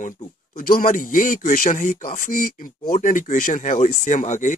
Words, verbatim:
Upon two. तो जो हमारी ये इक्वेशन है ये काफ़ी इंपॉर्टेंट इक्वेशन है और इससे हम आगे